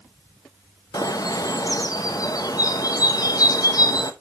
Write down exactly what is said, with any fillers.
(no speech)